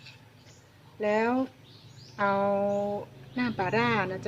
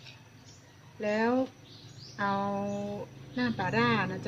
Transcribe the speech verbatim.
แล้วเอาหน้าปลาร่านะจ๊ะ